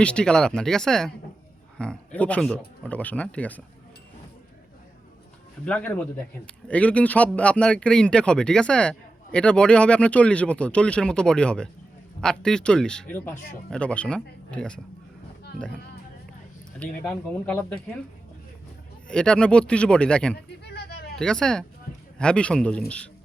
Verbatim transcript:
মিষ্টি কালার আপনার, ঠিক আছে? হ্যাঁ, খুব সুন্দর। ওটা পাঁচশো না, ঠিক আছে। ব্ল্যাকের মধ্যে দেখেন, এগুলো কিন্তু সব আপনার ইনটেক হবে, ঠিক আছে? এটার বডি হবে আপনার চল্লিশের মতো, চল্লিশের মতো বডি হবে, আটত্রিশ চল্লিশ। এটা পাঁচশো, এটা পাঁচশো না, ঠিক আছে। দেখেন এটা আনকমন কালার দেখেন, এটা আপনার বত্রিশ বডি দেখেন, ঠিক আছে? হ্যাভি সুন্দর জিনিস।